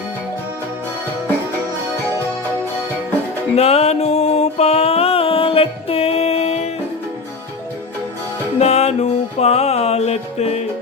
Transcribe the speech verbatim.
ನಾನು ಪಾಲೆತ್ತೆ ನಾನು ಪಾಲೆತ್ತೆ